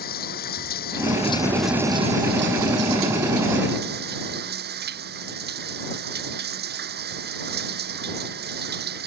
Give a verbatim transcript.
(no speech)